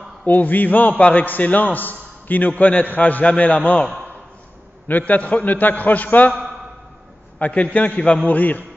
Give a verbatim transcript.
au vivant par excellence qui ne connaîtra jamais la mort. Ne t'accroche pas à quelqu'un qui va mourir.